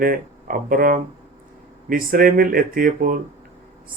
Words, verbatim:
Abram മിസ്രൈമിൽ എത്തിയപ്പോൾ